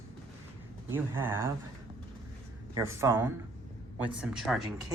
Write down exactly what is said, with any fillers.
you have your phone with some charging cables.